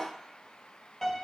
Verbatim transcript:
(no speech)